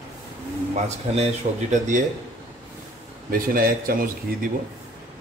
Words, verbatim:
মাঝখানে সবজিটা দিয়ে বেশি না এক চামচ ঘি দিব।